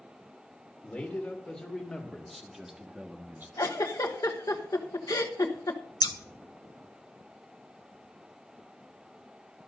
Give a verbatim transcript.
Laid it up as a remembrance, suggested Bella musically.